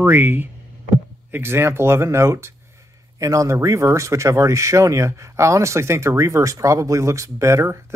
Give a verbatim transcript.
three example of a note. And on the reverse, which I've already shown you, I honestly think the reverse probably looks better